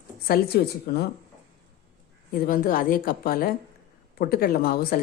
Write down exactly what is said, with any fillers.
சலிச்சு வச்சுக்கணும். இது வந்து அதே கப்பால் பொட்டுக்கடலை மாவு சலி